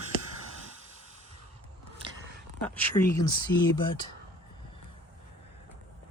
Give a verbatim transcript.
Not sure you can see, but